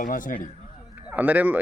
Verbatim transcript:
അന്നേരം